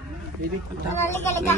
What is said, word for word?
Halika, halika.